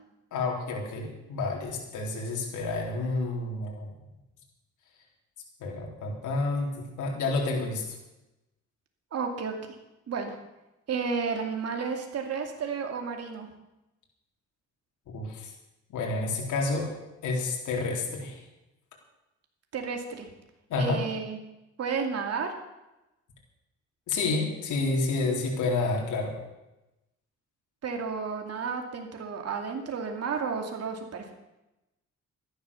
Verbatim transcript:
Ah, ok, ok. Vale, entonces espera, era... mm, espera, ta, ta, ta, ta. Ya lo tengo listo. Ok, ok. Bueno, eh, ¿el animal es terrestre o marino? Uf. Bueno, en este caso es terrestre. Terrestre. Ajá. Eh, ¿puedes nadar? Sí, sí, sí, sí puede nadar, claro. Pero nada dentro, adentro del mar o solo superficie.